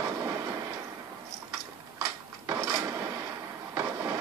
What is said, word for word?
(no speech)